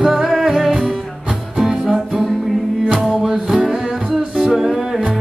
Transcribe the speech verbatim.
thing.